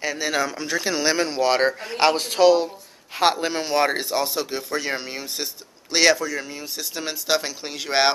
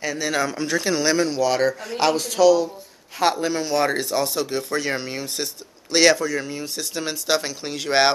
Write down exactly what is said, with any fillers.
And then um, I'm drinking lemon water. I, mean, I was told bubbles. hot lemon water is also good for your immune system. Yeah, for your immune system and stuff, and cleans you out.